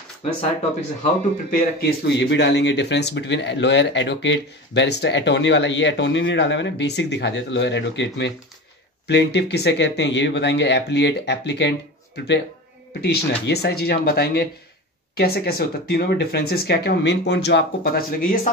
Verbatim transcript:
मैं सारे topics, how to prepare a cash flow ये भी डालेंगे, difference between lawyer, advocate, barrister, attorney वाला, ये अटॉर्नी नहीं डाला मैंने, बेसिक दिखा दिया था लॉयर एडवोकेट में। प्लेंटिफ किसे कहते हैं ये भी बताएंगे, एप्लीएट, एप्लीकेंट, पिटिशनर, ये सारी चीजें हम बताएंगे कैसे कैसे होता है, तीनों में डिफरेंसेस क्या क्या, मेन पॉइंट जो आपको पता चलेगा ये सब